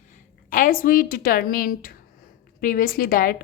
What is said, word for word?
As we determined previously that